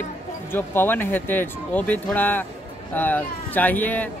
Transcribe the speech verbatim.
जो पवन है तेज वो भी थोड़ा चाहिए